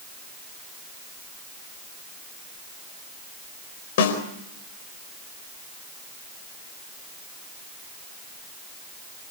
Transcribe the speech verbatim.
(no speech)